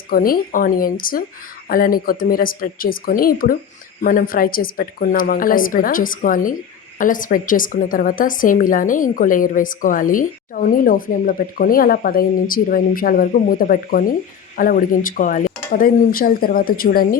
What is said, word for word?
చేసుకొని ఆనియన్స్ అలానే కొత్తిమీర స్ప్రెడ్ చేసుకొని ఇప్పుడు మనం ఫ్రై చేసి పెట్టుకున్న వంకాయ స్ప్రెడ్ చేసుకోవాలి. అలా స్ప్రెడ్ చేసుకున్న తర్వాత సేమ్ ఇలానే ఇంకో లేయర్ వేసుకోవాలి. స్టవ్ని లో ఫ్లేమ్లో పెట్టుకొని అలా పదహైదు నుంచి ఇరవై నిమిషాల వరకు మూత పెట్టుకొని అలా ఉడికించుకోవాలి. పదహైదు నిమిషాల తర్వాత చూడండి